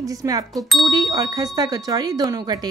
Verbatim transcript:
जिसमें आपको पूरी और खस्ता कचौरी दोनों का टेस्ट